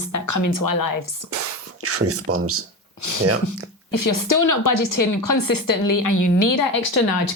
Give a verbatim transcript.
that come into our lives. Truth bombs. Yeah. If you're still not budgeting consistently and you need that extra nudge,